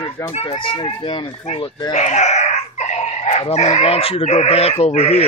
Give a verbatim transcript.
Gunk that snake down and cool it down. But I'm going to want you to go back over here.